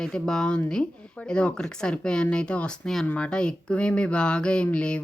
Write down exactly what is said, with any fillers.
అయితే బాగుంది. ఏదో ఒకరికి సరిపోయాన్ని అయితే వస్తున్నాయి అనమాట. ఎక్కువేమి బాగా ఏమి లేవు.